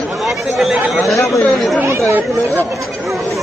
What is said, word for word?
हम आपसे मिलने के लिए